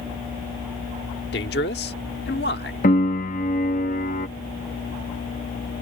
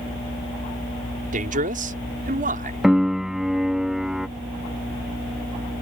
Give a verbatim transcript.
Dangerous? And why?